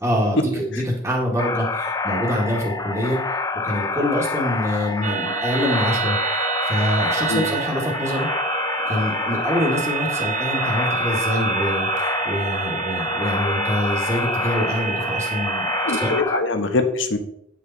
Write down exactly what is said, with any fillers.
آه، دي ك دي كانت أعلى درجة موجودة عندنا في الكلية، وكان الكل أصلًا م أقل من عشرة فالشخص ده إمم. بصراحة لفت نظري، كان من أول الناس اللي أنا رُحت سألتها أنت عملت كده إزاي و و و ويعني أنت إزاي جِبت كده وأهل الدفعة أصلًا قال لك عليها ما غِيرتش م